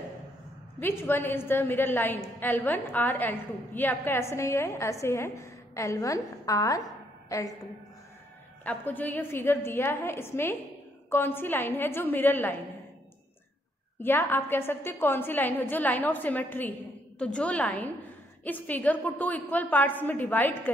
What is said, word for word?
Which one is the mirror line L one R L two. ये आपका ऐसे नहीं है, ऐसे है L one R L two. आपको जो ये फिगर दिया है इसमें कौन सी लाइन है जो मिरर लाइन है, या आप कह सकते हैं कौन सी लाइन है जो लाइन ऑफ सिमेट्री है। तो जो लाइन इस फिगर को टू इक्वल पार्ट्स में डिवाइड कर